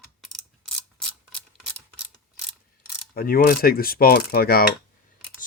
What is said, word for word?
And you want to take the spark plug out